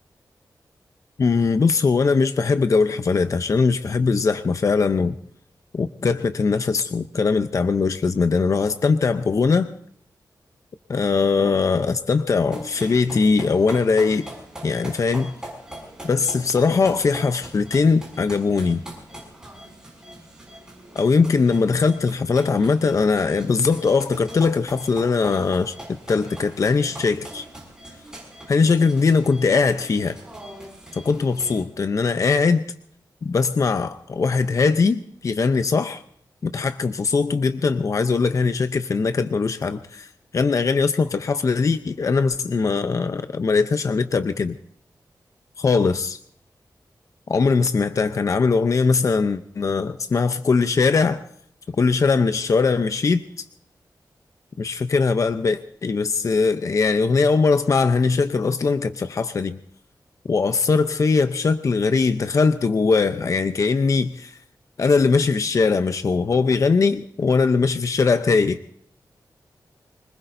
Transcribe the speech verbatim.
مم، بص، هو انا مش بحب جو الحفلات عشان انا مش بحب الزحمه فعلا و... وكتمه النفس والكلام اللي تعمل ملوش لازمه ده. انا لو هستمتع بغنى، آه، استمتع في بيتي او انا رايق، يعني فاهم. بس بصراحه في حفلتين عجبوني، او يمكن لما دخلت الحفلات عامه انا بالظبط اه افتكرت لك الحفله اللي انا التالتة كانت لهاني شاكر. هاني شاكر دي انا كنت قاعد فيها، فكنت مبسوط ان انا قاعد بسمع واحد هادي بيغني صح، متحكم في صوته جدا. وعايز اقول لك هاني شاكر في النكد ملوش حل، غنى اغاني اصلا في الحفله دي انا مس... ما ما لقيتهاش على النت قبل كده خالص. عمري ما سمعتها. كان عامل اغنيه مثلا اسمها في كل شارع، في كل شارع من الشوارع مشيت، مش فاكرها بقى الباقي. بس يعني اغنيه اول مره اسمعها لهاني شاكر اصلا كانت في الحفله دي، وأثرت فيا بشكل غريب. دخلت جواه يعني كأني أنا اللي ماشي في الشارع، مش هو هو بيغني وأنا اللي ماشي في الشارع تايه.